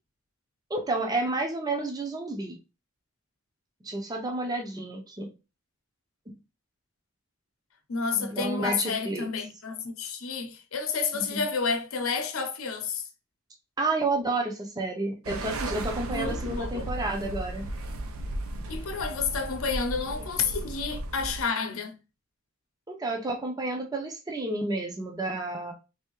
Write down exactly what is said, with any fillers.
Então, é mais ou menos de zumbi. Deixa eu só dar uma olhadinha aqui Nossa, tem no uma série também Netflix. pra assistir. Eu não sei se você já Uhum. viu, é The Last of Us. Ah, eu adoro essa série. Eu tô, assis- eu tô acompanhando a Muito segunda boa. temporada agora. E por onde você está acompanhando? Eu não consegui achar ainda. Então, eu tô acompanhando pelo streaming mesmo da